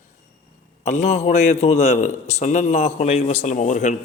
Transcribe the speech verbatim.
அல்லாஹுடைய தூதர் ஸல்லல்லாஹு அலைஹி வஸல்லம் அவர்கள்